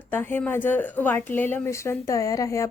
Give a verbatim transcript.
आता हे माझं वाटलेलं मिश्रण तयार आहे.